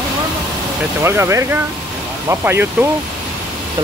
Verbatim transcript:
Que te valga verga. Va para YouTube.